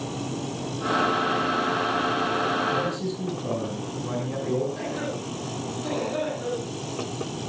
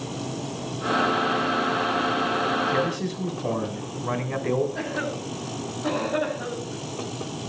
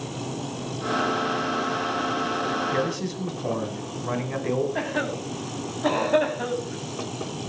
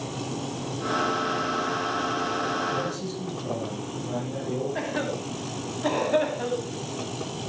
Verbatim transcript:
Ya, this is good for running at the old